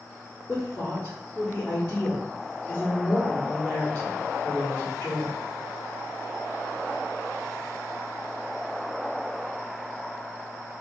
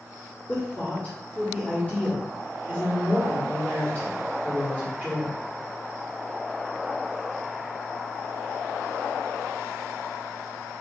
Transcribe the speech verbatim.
The thought for the ideal is immortal in the narrative The Whales of Jordan.